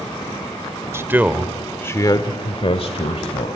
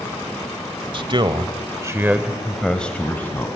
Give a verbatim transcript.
Still, she had to confess to herself